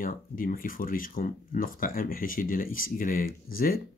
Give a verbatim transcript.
ديما كيفورجيكم النقطة ام إحدى ديال اكس إكغيك زد